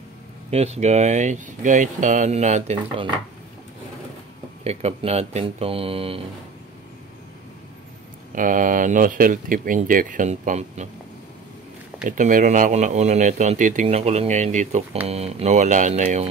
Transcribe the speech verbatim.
Yes guys, guys, ano natin to, no? Check up natin tong uh, nozzle tip injection pump, no? Ito meron na ako na una na ito. Ang titingnan ko lang ngayon dito kung nawala na yung